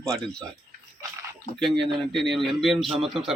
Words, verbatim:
పాటించాలి. ముఖ్యంగా ఏంటంటే నేను ఎనభై ఎనిమిది సంవత్సరం